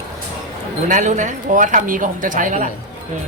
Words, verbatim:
รู้นะรู้นะเพราะว่าถ้ามีก็ผมจะใช้แล้วล่ะ